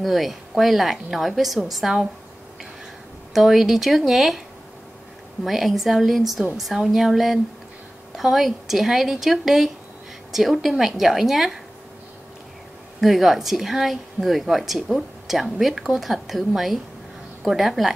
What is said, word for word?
Người quay lại nói với xuồng sau: Tôi đi trước nhé. Mấy anh giao liên xuồng sau nhao lên: Thôi chị hai đi trước đi, chị Út đi mạnh giỏi nhá. Người gọi chị hai, người gọi chị Út chẳng biết cô thật thứ mấy. Cô đáp lại